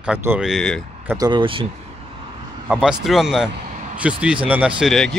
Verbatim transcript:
которые, которые очень обостренно, чувствительно на все реагируют.